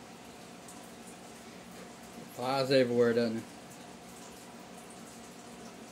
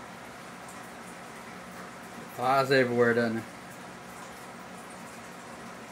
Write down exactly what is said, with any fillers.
Flies everywhere, doesn't it?